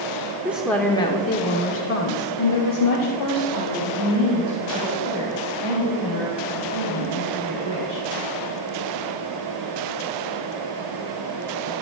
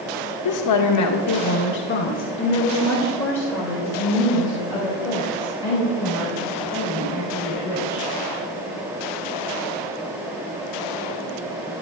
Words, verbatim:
This letter met with a warm response, and there was much correspondence and news of the affair, and even letters telling him he had wished.